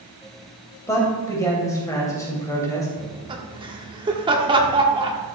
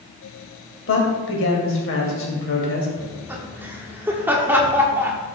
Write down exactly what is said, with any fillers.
Puck began his practicing protest.